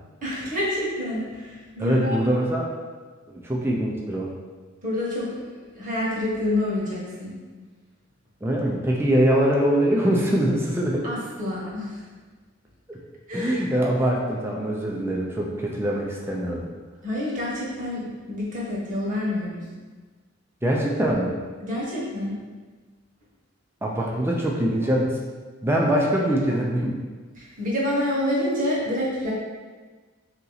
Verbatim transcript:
Gerçekten. Evet, burada Ya mesela çok ilginçtir o. burada çok hayal kırıklığına uğrayacaksın. Öyle mi? Peki yayalara yol veriyor musunuz? Asla. Ya abarttım, tamam, özür dilerim. Çok kötülemek istemiyorum. Hayır, gerçekten dikkat et, yol vermiyoruz. Gerçekten mi? Gerçekten. Aa, bak bu da çok ilginç. Yani ben başka bir ülkede miyim? Biri bana yol verince direkt